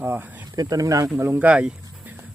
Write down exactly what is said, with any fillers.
Uh, ito yung tanim namin malunggay.